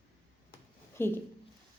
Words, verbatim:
ಹೀಗೆ